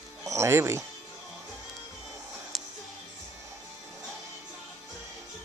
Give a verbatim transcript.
Maybe.